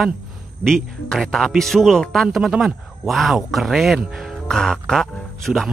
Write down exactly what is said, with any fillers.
di kereta api Sultan, teman-teman. Wow, keren. Kakak sudah